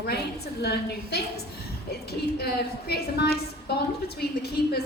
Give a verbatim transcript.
brains and learn new things. It keep, uh, creates a nice bond between the keepers